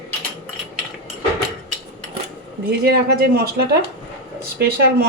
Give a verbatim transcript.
ভেজে রাখা যে মশলাটা স্পেশাল